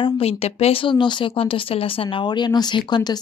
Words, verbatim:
veinte pesos, no sé cuánto esté la zanahoria, no sé cuánto esté